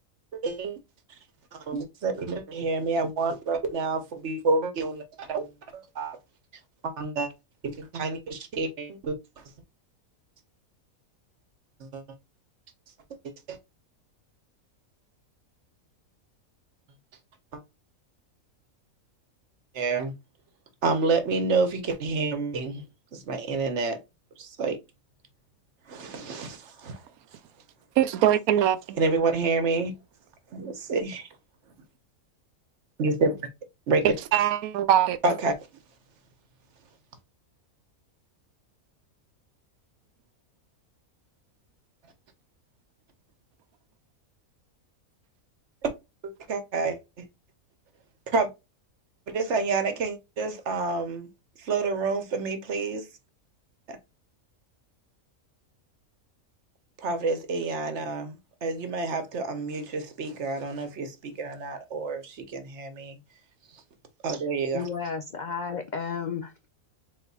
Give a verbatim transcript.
Um, second hear me. I want right now for before we get on the title on that, if you kindly share it with yeah. Um, let me know if you can hear me. It's my internet. It's like it's breaking up. Can everyone hear me? Let's see. You said break it. Okay. Okay. Prophetess Ayana, can you just um flow the room for me, please? Prophetess Ayana, you might have to unmute your speaker. I don't know if you're speaking or not, or if she can hear me. Oh, there you go. Yes, I am